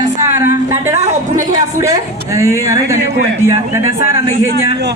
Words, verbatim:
Sara na ndĩrahopuna ihenya bure eh araiga nĩ kwendia dada Sara na ihenya